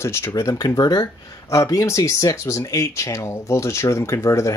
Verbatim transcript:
voltage to rhythm converter. Uh, B M C six was an eight channel voltage to rhythm converter that